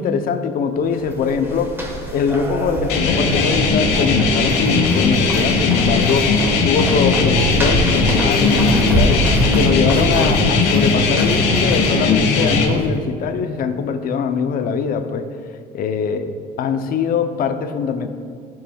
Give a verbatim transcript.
Interesante, y como tú dices, por ejemplo, el grupo con el que se comparte que nos llevaron a sobrepasar el límite de solamente amigos universitarios y se han convertido en amigos de la vida, pues eh, han sido parte fundamental